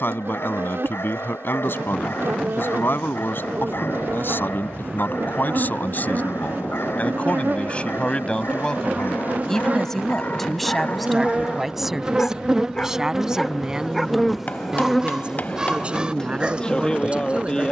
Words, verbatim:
decided by Eleanor to be her eldest brother. His arrival was often less sudden, if not quite so unseasonable, and accordingly she hurried down to welcome him. Even as he looked, two shadows darkened the white surface, the shadows of a man and a woman. Mister Vincent, approaching the matter with no particular